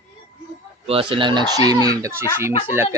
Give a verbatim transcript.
Kuha silang nag-swimming, nagsisimi sila.